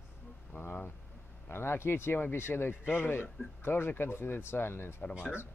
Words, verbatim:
А. А на какие темы беседовать? Тоже, тоже конфиденциальная информация.